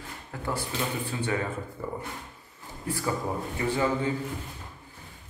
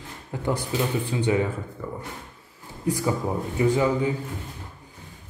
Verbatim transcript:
Hətta aspirator üçün cəryan xətti də var. İç qapıları da gözəldir.